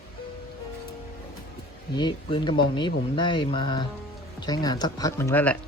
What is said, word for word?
นี่ปืนกระบอกนี้ผมได้มาใช้งานสักพักหนึ่งแล้วแหละ